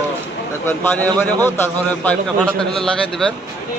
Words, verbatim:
দেখবেন পানি এবারে তারপরে পাইপটা ফাটা থাকলে লাগাই দেবেন।